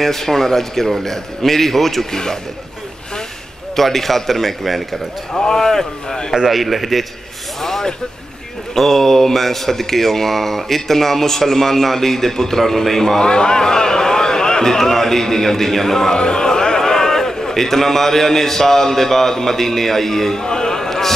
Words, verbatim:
सुन रज के रो लिया जी, मेरी हो चुकी इबादत, तुहाडी खातर मैं एक वैन करा जी हज़ाई लहजे च। ओ मैं सदके होवां, इतना मुसलमान अली दे पुत्रा नूं नहीं मारिया जितना अली दियां दियां नूं मारिया। इतना मारिया ने साल दे बाद मदीने आई है।